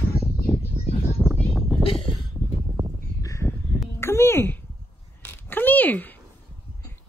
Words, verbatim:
Come here. Come here.